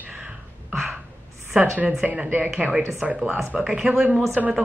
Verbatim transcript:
Oh, such an insane ending. I can't wait to start the last book. I can't believe I'm almost done with the